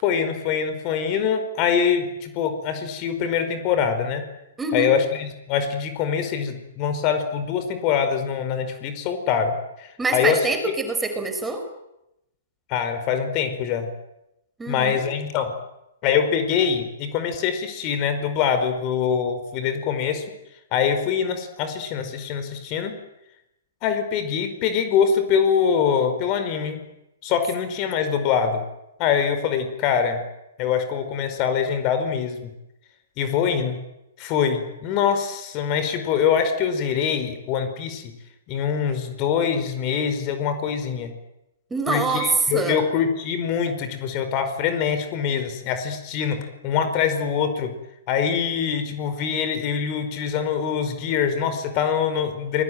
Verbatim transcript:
Foi indo, foi indo, foi indo. Aí, tipo, assisti a primeira temporada, né? Aí eu Uhum. acho que, eles- eu acho que de começo eles lançaram, tipo, duas temporadas no- na Netflix e soltaram. Mas Aí eu faz tempo que assisti. você começou? Ah, faz um tempo já. Mas Uhum. então, aí eu peguei e comecei a assistir, né? Dublado, do, fui desde o começo. Aí eu fui indo ass- assistindo, assistindo, assistindo. Aí eu peguei, peguei gosto pelo, pelo anime. Só que não tinha mais dublado. Aí eu falei, cara, eu acho que eu vou começar legendado mesmo. E vou indo. Fui. Nossa, mas tipo, eu acho que eu zerei One Piece em uns dois meses, alguma coisinha. Porque eu, Nossa! eu curti muito, tipo assim, eu tava frenético mesmo, assim, assistindo um atrás do outro. Aí, tipo, vi ele, ele utilizando os gears. Nossa, você tá no, no